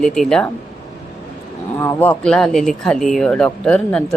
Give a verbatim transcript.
तिला वॉकला आलेली खाली डॉक्टर. नंतर